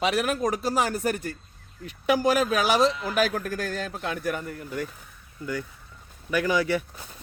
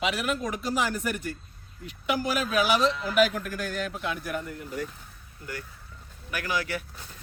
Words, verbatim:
പരിചരണം കൊടുക്കുന്ന അനുസരിച്ച് ഇഷ്ടം പോലെ വിളവ് ഉണ്ടായിക്കൊണ്ടിരിക്കുന്നത് ഞാൻ ഇപ്പോൾ കാണിച്ചു തരാൻ ഉണ്ട് ഉണ്ട് ഉണ്ടാക്കണം നോക്കിയേ.